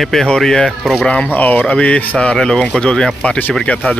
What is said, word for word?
पे हो रही है प्रोग्राम और अभी सारे लोगों को जो यहाँ पार्टिसिपेट किया था